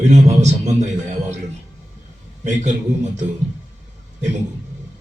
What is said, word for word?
ಅವಿನಾಭಾವ ಸಂಬಂಧ ಇದೆ ಯಾವಾಗಲೂ ಮೇಕರ್ಗೂ ಮತ್ತು ನಿಮಗೂ.